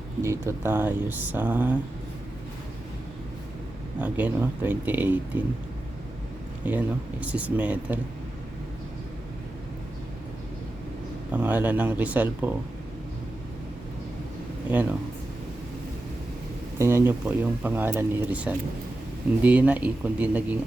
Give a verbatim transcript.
Dito tayo sa again oh, twenty eighteen. Ayan oh, Axis Metal. Pangalan ng Rizal po. Ayan oh. Tingnan nyo po yung pangalan ni Rizal. Hindi na I, kundi naging